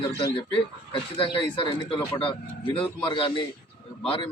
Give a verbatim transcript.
జరుగుతుందని చెప్పి ఖచ్చితంగా ఈసారి ఎన్నికల్లో కూడా వినోద్ కుమార్ గారిని భారీ